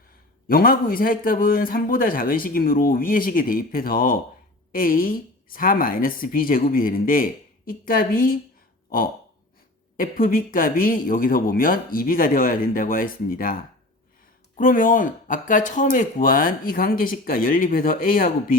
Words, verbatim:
영하구 이사의 값은 삼보다 작은 식이므로 위의 식에 대입해서 A 사 마이너스 B제곱이 되는데 이 값이 어 에프비 값이 여기서 보면 이 비가 되어야 된다고 했습니다. 그러면 아까 처음에 구한 이 관계식과 연립해서 A하고 B